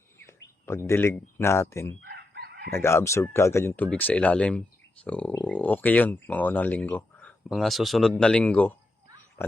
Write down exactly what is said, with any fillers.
pagdilig natin, nag-absorb kagad yung tubig sa ilalim. So, okay yun, mga unang linggo. Mga susunod na linggo,